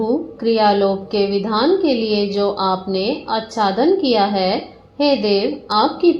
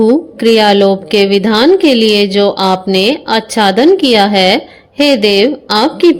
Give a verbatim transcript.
क्रियालोप के विधान के लिए जो आपने आच्छादन किया है, हे देव, आपकी